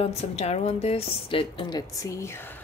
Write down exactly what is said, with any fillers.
On some tarot on this, let, and let's see